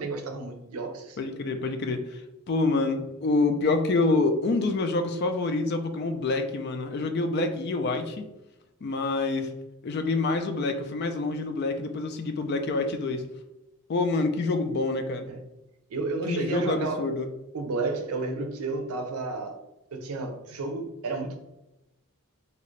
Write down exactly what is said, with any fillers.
Tem gostado muito de Oxys. Pode crer, pode crer. Pô, mano, o pior que eu. Um dos meus jogos favoritos é o Pokémon Black, mano. Eu joguei o Black e o White, mas eu joguei mais o Black. Eu fui mais longe no Black, depois eu segui pro Black e White dois. Pô, mano, que jogo bom, né, cara? Eu, eu não Que cheguei a jogo jogar absurdo. o Black, eu lembro que eu tava. Eu tinha. O jogo era muito